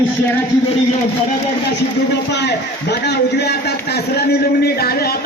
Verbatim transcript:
शेराची जोडी घेऊन पडपडता सिद्धू गोपाळ बघा उजव्या हातात तासरानी लुंगणी डाव्या हातात